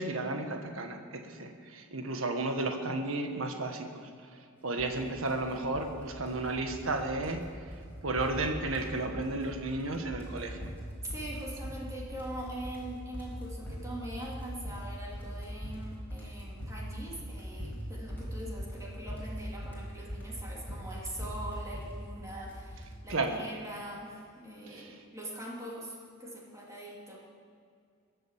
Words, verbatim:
hiragana y katakana, etcétera. Incluso algunos de los kanji más básicos. Podrías empezar a lo mejor buscando una lista de por orden en el que lo aprenden los niños en el colegio. Sí, justamente yo en, en el curso que tomé alcancé a ver algo de eh, kanjis, eh, pues lo que tú dices, creo que lo aprendí en la forma en que los niños sabes como el sol, la luna, la claro. tierra, eh, los campos, que es el cuadradito.